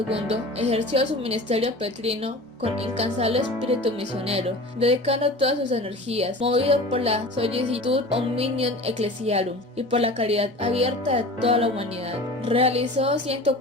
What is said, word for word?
segundo, ejerció su ministerio petrino con incansable espíritu misionero, dedicando todas sus energías, movido por la solicitud omnium ecclesiarum y por la caridad abierta de toda la humanidad. Realizó ciento